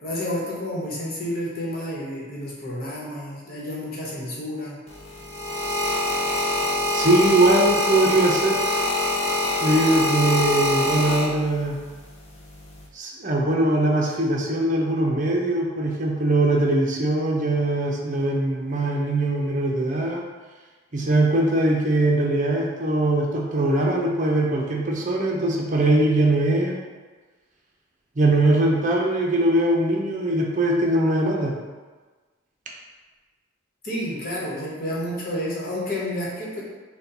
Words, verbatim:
Ahora se ha vuelto como muy sensible el tema de, de, de los programas, ya hay mucha censura. Sí, igual podría ser. Creo que ah, bueno, la masificación de algunos medios, por ejemplo la televisión, ya se la ven más en niños menores de edad y se dan cuenta de que en realidad estos, estos programas los puede ver cualquier persona, entonces para ellos ya no es, ya no es rentable que lo vea un niño y después tengan una demanda. Sí, claro, se cuida mucho de eso, aunque mira que